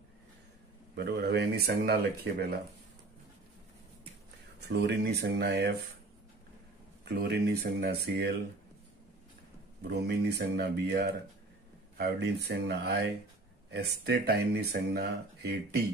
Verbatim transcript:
બરોબર. હવે એની સંજ્ઞા લખીએ. પહેલા ફ્લોરિનની સંજ્ઞા એફ, ક્લોરિનની સંજ્ઞા સીએલ, બ્રોમિનની સંજ્ઞા બીઆર, આયોડિન સંજ્ઞા આઈ, એસ્ટેટાઇનની સંજ્ઞા એટી.